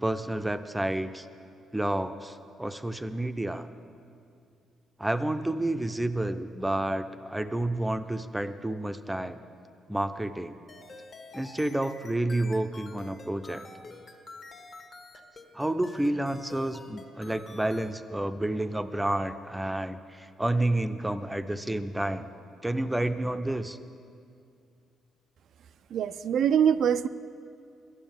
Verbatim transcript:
personal websites, blogs, or social media. I want to be visible, but I don't want to spend too much time marketing instead of really working on a project. How do freelancers mm, like balance uh, building a brand and earning income at the same time? Can you guide me on this? Yes, building a personal